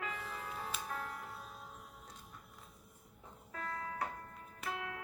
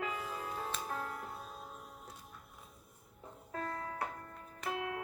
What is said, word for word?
(no speech)